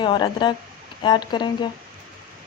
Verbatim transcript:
और अदरक ऐड करेंगे।